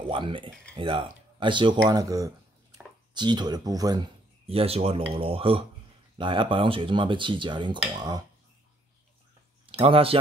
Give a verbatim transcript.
完美，你知道？啊，小可那个鸡腿的部分，伊爱小可揉揉好。来，啊，白龙水即马要试食恁看啊。然后它香。